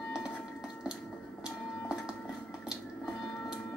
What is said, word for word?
(no speech)